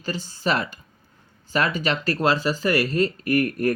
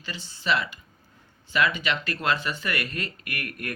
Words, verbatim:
तर साठ साठ जागतिक वारसा स्थळे ही